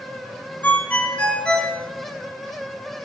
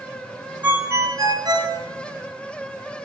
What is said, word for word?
(no speech)